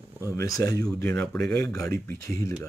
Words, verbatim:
हमें सहयोग देना पड़ेगा कि गाड़ी पीछे ही लगा